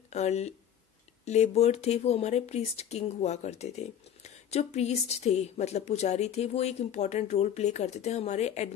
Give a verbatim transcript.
लेबर्ड थे वो हमारे प्रीस्ट किंग हुआ करते थे। जो प्रीस्ट थे मतलब पुजारी थे वो एक इम्पॉर्टेंट रोल प्ले करते थे हमारे